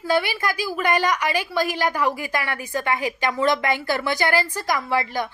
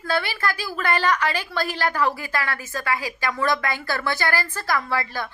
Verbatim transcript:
नवीन खाती उघडायला अनेक महिला धाव घेताना दिसत आहेत. त्यामुळे बँक कर्मचाऱ्यांचं काम वाढलं.